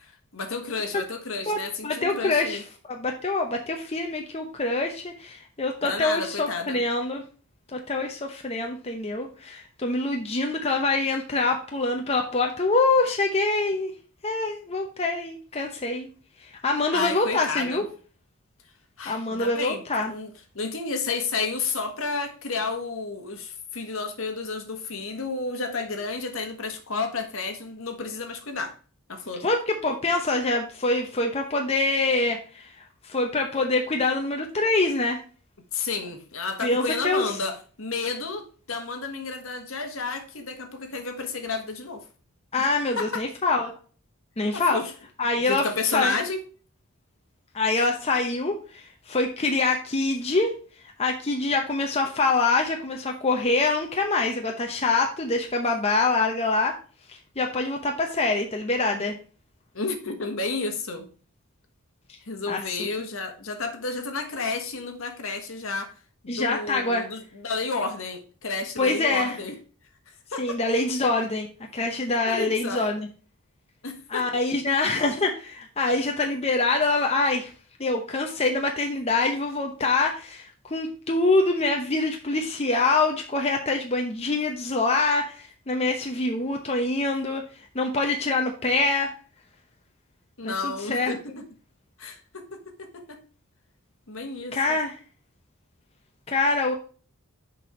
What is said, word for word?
Bateu o crush, bateu o crush, né? Sentiu Bateu o crush crush. ali. Bateu, bateu firme aqui o crush. Eu tô Pra até hoje nada, coitada. sofrendo. Tô até hoje sofrendo, entendeu? Tô me iludindo que ela vai entrar pulando pela porta. Uh, cheguei! É, voltei. Cansei. A Amanda vai Ai, voltar, você coitada. viu? A Amanda Ainda vai bem. voltar. Não não entendi. Isso aí saiu só pra criar o- os filhos lá, os primeiros anos do filho. Já tá grande, já tá indo pra escola, pra creche. Não não precisa mais cuidar. A Foi Flor. porque, pô, pensa, já foi, foi pra poder. Foi pra poder cuidar do número três, né? Sim, ela tá Pensa acompanhando que a eu. Amanda. Medo da Amanda me engravidar já já, que daqui a pouco a Kelly vai aparecer grávida de novo. Ah, meu Deus, nem fala. Nem fala. Junto Aí junto com a ela sai. personagem. Aí ela saiu, foi criar a Kid. A Kid já começou a falar, já começou a correr, ela não quer mais. Agora tá chato, deixa com a babá, larga lá. Já pode voltar pra série, tá liberada. Bem isso. Assim. Resolveu, já, já, tá, já tá na creche, indo pra creche já Já tá do, agora. do- da Lei e Ordem. Creche da Pois Lei e é, Ordem. sim, da Lei Desordem. A creche da Lei Exato. Desordem. Aí já. Aí já tá liberada. Ela, ai, eu cansei da maternidade, vou voltar com tudo, minha vida de policial, de correr atrás de bandidos lá, na minha S V U, tô indo, não pode atirar no pé, tá tudo Não, certo. bem isso. Cara, cara,